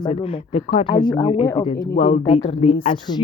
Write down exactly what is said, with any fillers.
So the court has new evidence. Well, they, they assume